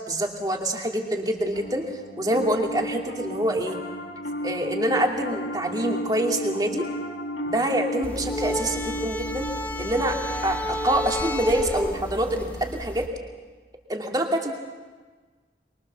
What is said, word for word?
بالظبط هو ده صح جدا جدا جدا. وزي ما بقول لك انا حته اللي هو ايه آه، ان انا اقدم تعليم كويس لاولادي، ده هيعتمد بشكل اساسي جدا جدا ان انا أ- أقا- اشوف المدارس او الحضانات اللي بتقدم حاجات. المحاضرات بتاعتي